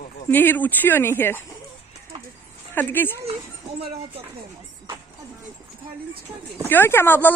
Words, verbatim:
Nehir uçuyor Nehir. Hadi. Hadi geç. Ona rahat atlayamazsın. Hadi terliğini çıkar geç. Görkem ablalar.